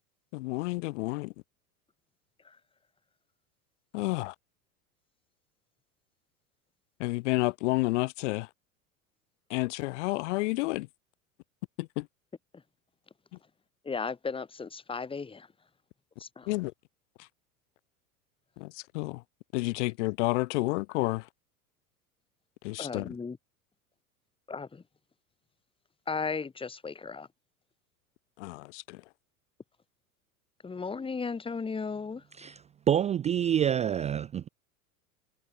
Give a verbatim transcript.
Good morning. Good morning. Oh, have you been up long enough to answer? How how are you doing? Yeah, I've been up since five a m. So, Yeah, that's cool. Did you take your daughter to work or did you study? um, um, I just wake her up. Oh, that's good. Good morning, Antonio. Bon dia.